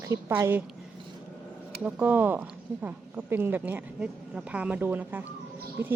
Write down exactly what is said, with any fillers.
คลิปไปแล้วก็นี่ค่ะก็เป็นแบบนี้เราพามาดูนะคะวิธี